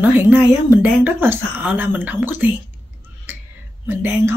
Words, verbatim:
Nó hiện nay á, mình đang rất là sợ là mình không có tiền. Mình đang